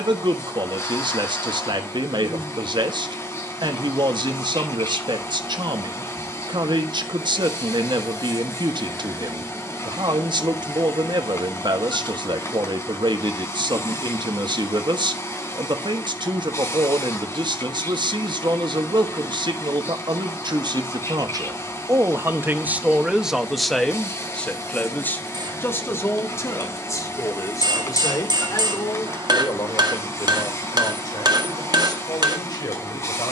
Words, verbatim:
The good qualities Lester Slaggby may have possessed, and he was in some respects charming, courage could certainly never be imputed to him. The hounds looked more than ever embarrassed as their quarry paraded its sudden intimacy with us, and the faint toot of a horn in the distance was seized on as a welcome signal for unobtrusive departure. "All hunting stories are the same," said Clovis, "just as all turf stories are the same, and all..." Along, I think, with our march, following cheerfully.